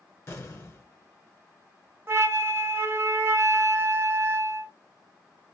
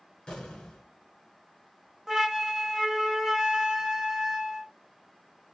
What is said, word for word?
(no speech)